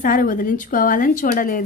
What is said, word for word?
సారి వదిలించుకోవాలని చూడలేదు.